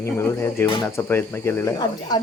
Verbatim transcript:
मिळून हे जेवणाचा प्रयत्न केलेला आहे.